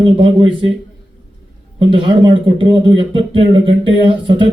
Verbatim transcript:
ಭಾಗವಹಿಸಿ ಒಂದು ಹಾಡು ಮಾಡಿಕೊಟ್ರು. ಅದು ಎಪ್ಪತ್ತೆರಡು ಗಂಟೆಯ ಸತತ